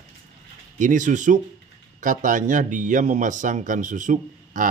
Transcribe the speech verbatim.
Ini susuk, katanya dia memasangkan susuk